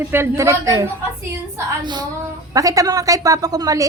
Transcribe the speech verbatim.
Field trip eh. Mo kasi yun sa ano. Pakita mo nga kay Papa kung mali.